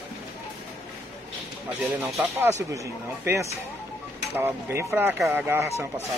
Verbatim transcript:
Mas ele não tá fácil, Dudinho, não pensa. Tava bem fraca a garra semana passada.